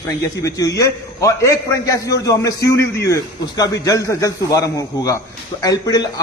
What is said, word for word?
Franchise बेची हुई है और एक फ्रेंचाइजी जो हमने सिवनी दी है उसका भी जल्द से जल्द शुभारंभ होगा। तो एलपीडीएल